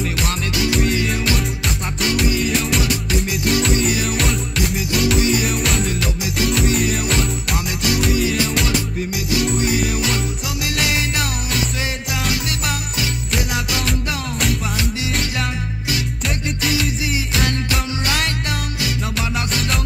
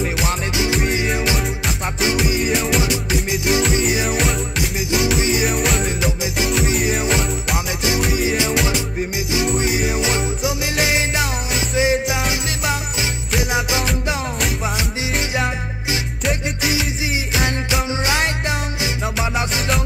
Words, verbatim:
Me want me to hear one. That's a to hear one. Give me to hear one. Give me to hear one. Me love me to hear one. Want me to hear one. Give me to hear one. So me lay down straight on the back till I come down from the jack. Take it easy and come right down. Nobody sit down.